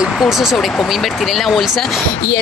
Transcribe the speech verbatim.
cursos sobre cómo invertir en la bolsa y